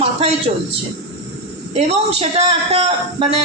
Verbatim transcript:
মাথায় চলছে এবং সেটা একটা মানে